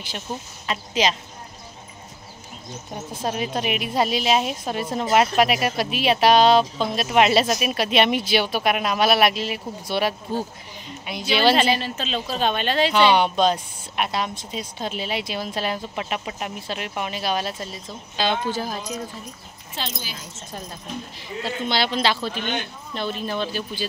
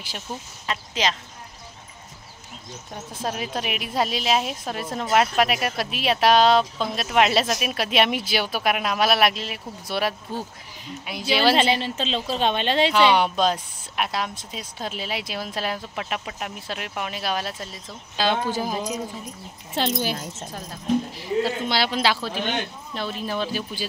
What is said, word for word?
पेक्षा खूप आत्या. तर आता सर्व तर रेडी झालेले आहे. सर्वजण वाट पाहत आहे का कधी आता पंगत वाढल्या जाते आणि कधी आम्ही जेवतो, कारण आम्हाला लागलेली खूप जोरात भूक आणि जेवण झाल्यानंतर लवकर गावाला जायचं. हां बस आता आमचं तेच ठरलेलं आहे. जेवण झाल्यानंतर पटापट आम्ही सर्व पाहुणे गावाला चालले जाऊ. पूजा व्हायची झाली चालू आहे. चल दाखव. तर तुम्हाला पण दाखवते मी नवरी नवरदेव पूजेत